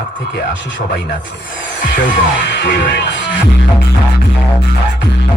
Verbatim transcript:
থেকে আসি সবাই নাচে।